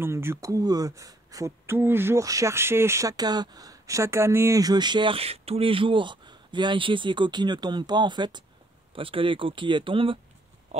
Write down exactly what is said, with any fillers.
Donc du coup, euh, faut toujours chercher chaque, chaque année, je cherche tous les jours, vérifier si les coquilles ne tombent pas en fait, parce que les coquilles elles tombent.